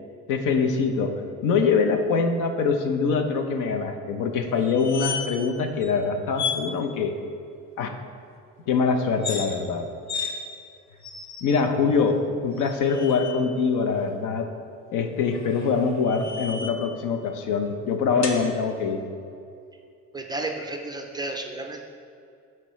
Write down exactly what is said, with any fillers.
Te felicito. No llevé la cuenta, pero sin duda creo que me ganaste, porque fallé unas preguntas que la verdad estaba segura, aunque... Ah, qué mala suerte, la verdad. Mira, Julio, un placer jugar contigo, la verdad. Este, espero podamos jugar en otra próxima ocasión. Yo por ahora ya me tengo que ir. Pues dale, perfecto, Santiago, seguramente.